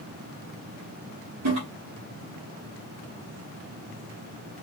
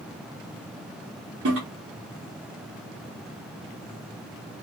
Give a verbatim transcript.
(no speech)